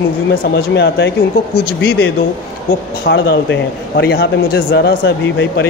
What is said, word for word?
movie में समझ में आता है कि उनको कुछ भी दे दो वो फाड़ डालते हैं, और यहाँ पे मुझे ज़रा सा भी भाई